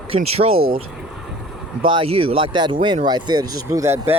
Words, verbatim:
controlled by you. Like that wind right there that just blew that bag.